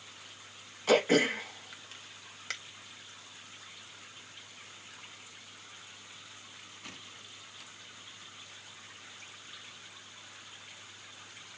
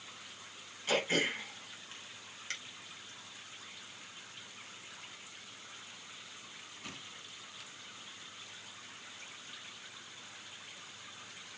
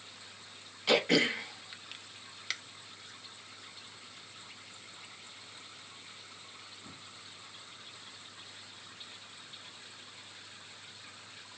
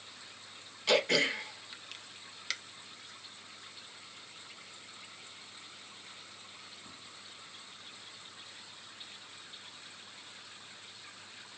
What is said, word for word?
(no speech)